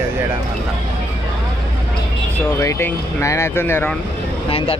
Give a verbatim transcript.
చేయడానికి అంతా. So waiting nine అవుతుంది, అరౌండ్ నైన్ థర్టీ